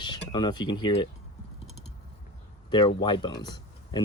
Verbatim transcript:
I don't know if you can hear it. They're Y bones.